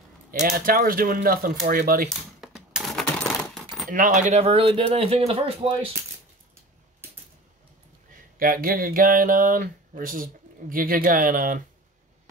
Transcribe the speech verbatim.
Yeah, tower's doing nothing for you, buddy. Not like it ever really did anything in the first place. Got Giga Gaianon versus Giga Gaianon.